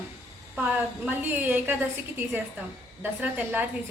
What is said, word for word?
మళ్ళీ ఏకాదశికి తీసేస్తాం, దసరా తెల్లారి తీసేస్తాం.